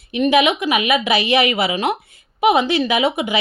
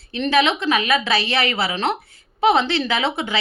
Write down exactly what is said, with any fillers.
இந்த அளவுக்கு நல்லா ட்ரை ஆகி வரணும். இப்போ வந்து இந்த அளவுக்கு ட்ரை